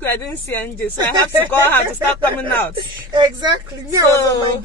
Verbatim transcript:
I didn't see N J, so I have to call her to start coming out. Exactly. Me, so, I was on my